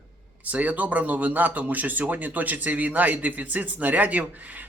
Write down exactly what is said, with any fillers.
Це є добра новина, тому що сьогодні точиться війна і дефіцит снарядів